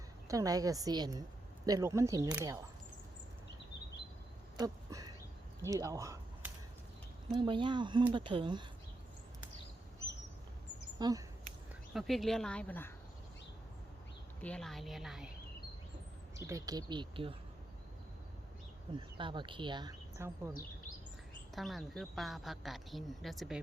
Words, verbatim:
จังไรก็เสียนได้ลูกมันถิ่มอยู่แล้วปึ๊บยืดเอามือใบยาวมือมาถึงเอ้ามาพริกเลี้ยลายป่ะนะเลี้ยลายเลี้ยลายจะได้เก็บอีกอยู่ปลาปลาเขียทั้งบนทั้งนั้นคือปลาผักกาดหินเดี๋ยวจะไป